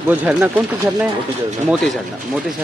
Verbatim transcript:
वो झरना कौन सा झरना है? मोती झरना। मोती झरना मोती झरना